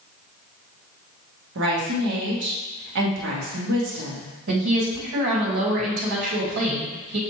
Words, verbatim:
rise in age, and thrives in wisdom. Then he has put her on a lower intellectual plane. He